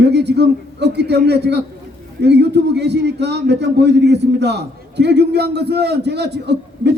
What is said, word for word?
여기 지금 없기 때문에 제가 여기 유튜브 계시니까 몇 장 보여드리겠습니다. 제일 중요한 것은 제가 몇